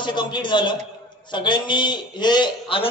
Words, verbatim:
Complete झालं. सगळ्यांनी हे आनंद